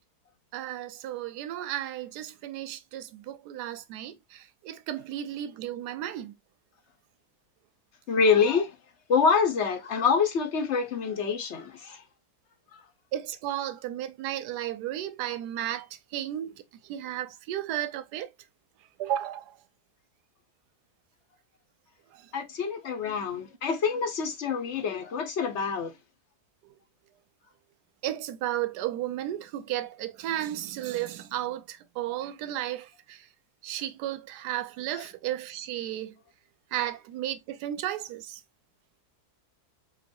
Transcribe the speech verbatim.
Uh, so, you know, I just finished this book last night. It completely blew my mind. Really? What was it? I'm always looking for recommendations. It's called The Midnight Library by Matt Hink. He have you heard of it? I've seen it around. I think my sister read it. What's it about? It's about a woman who get a chance to live out all the life she could have lived if she had made different choices.